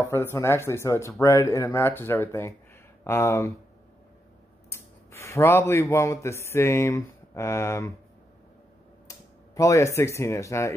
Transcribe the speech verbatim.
for this one actually, so it's red and it matches everything. Um, probably one with the same, um, probably a sixteen inch, not